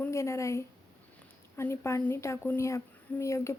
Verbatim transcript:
घेणार आहे आणि पाणी टाकून हे मी योग्य